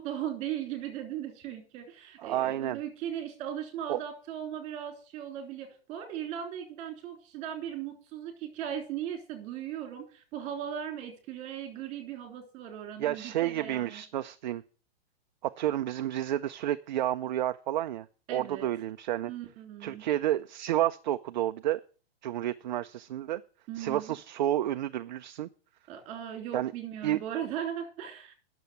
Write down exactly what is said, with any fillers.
doğal değil gibi dedin de çünkü. Eee, Aynen. ülkene işte alışma, O adapte olma biraz şey olabiliyor. Bu arada İrlanda'ya giden çoğu kişiden bir mutsuzluk hikayesi niyeyse duyuyorum. Bu havalar mı etkiliyor? Yani gri bir havası var Ya oranın. şey Gitme yani. gibiymiş, nasıl diyeyim? Atıyorum bizim Rize'de sürekli yağmur yağar falan ya. Orada da Evet. öyleymiş yani. Hmm. Türkiye'de Sivas'ta okudu o bir de. Cumhuriyet Üniversitesi'nde. Hı hı. Sivas'ın soğuğu ünlüdür bilirsin. Aa, yok Yani bilmiyorum bu İ- arada.